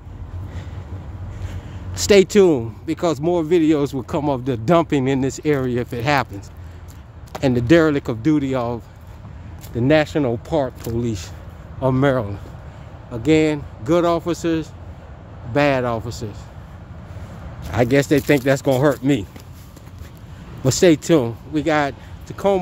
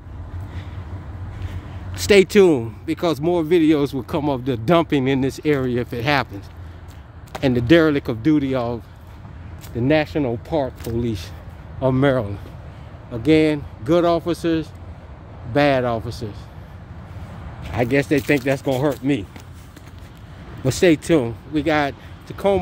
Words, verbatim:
Stay tuned, because more videos will come of the dumping in this area if it happens, and the derelict of duty of the National Park Police of Maryland. Again, good officers, bad officers. I guess they think that's gonna hurt me. But stay tuned. We got Tacoma